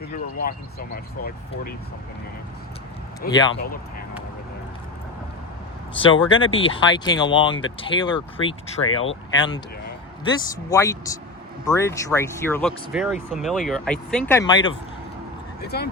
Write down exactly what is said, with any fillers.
Because we were walking so much for like forty something minutes. There's yeah. a solar panel over there. So we're going to be hiking along the Taylor Creek Trail, and yeah. this white bridge right here looks very familiar. I think I might have... It's on